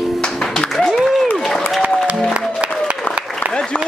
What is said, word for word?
Woo!